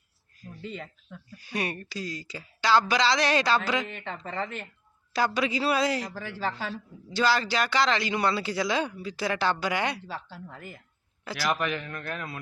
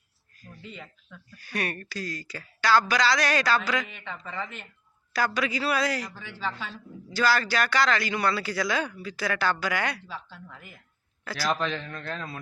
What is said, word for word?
ਮੁੰਡੀ ਆ ਠੀਕ ਹੈ ਟੱਬਰ ਆਦੇ ਇਹ ਟੱਬਰ ਇਹ ਟੱਬਰ ਆਦੇ ਆ ਟੱਬਰ ਕਿਹਨੂੰ ਆਦੇ ਟੱਬਰ ਜਵਾਕਾਂ ਨੂੰ ਜਵਾਕ ਜਾ ਘਰ ਵਾਲੀ ਨੂੰ ਮੰਨ ਕੇ ਚੱਲ ਵੀ ਤੇਰਾ ਟੱਬਰ ਹੈ ਜਵਾਕਾਂ ਨੂੰ ਆਦੇ ਆ ਅੱਛਾ ਆਪਾਂ ਜਿਹਨੂੰ ਕਹਿੰਦੇ